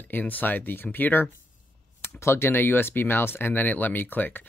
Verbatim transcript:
inside the computer, plugged in a U S B mouse, and then it let me click.